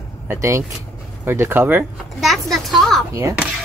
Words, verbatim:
I think. Or the cover? That's the top. Yeah.